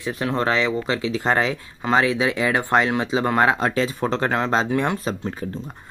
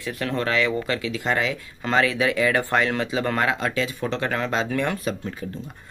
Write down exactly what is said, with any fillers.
Exception हो रहा है वो करके दिखा रहा है। हमारे इधर ऐड फाइल मतलब हमारा अटैच फोटो का नाम है, बाद में हम सबमिट कर दूंगा।